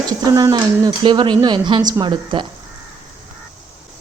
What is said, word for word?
ಚಿತ್ರಾನ್ನ ಇನ್ನು ಫ್ಲೇವರ್ ಇನ್ನೂ ಎನ್ಹ್ಯಾನ್ಸ್ ಮಾಡುತ್ತೆ.